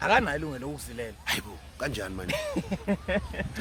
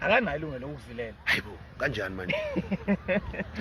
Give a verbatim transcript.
Akanayo ilungelo lokuzilela. Hayibo, kanjani manje?